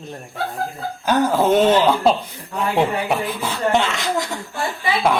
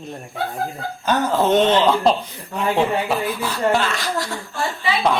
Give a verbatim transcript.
ಇಲ್ಲ ಓ